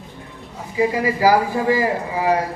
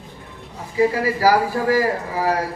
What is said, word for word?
আজকে এখানে জাজ হিসাবে